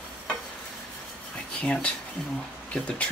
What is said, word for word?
I can't, you know, get the